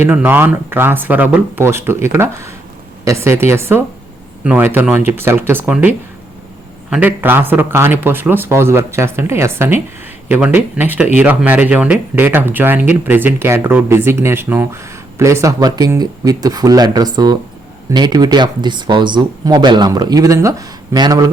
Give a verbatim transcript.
నేను non transferable post, ఇక్కడ yes అయితే ఎస్, నో అయితే నో అని చెప్పి సెలెక్ట్ చేసుకోండి. అంటే ట్రాన్స్ఫర్ కాని పోస్ట్లో స్పౌజ్ వర్క్ చేస్తుంటే ఎస్ అని ఇవ్వండి. నెక్స్ట్ ఇయర్ ఆఫ్ మ్యారేజ్ ఇవ్వండి. Date of joining in present cadre, designation, place of working with full address, nativity of the spouse, mobile number. ఈ విధంగా మాన్యువల్గా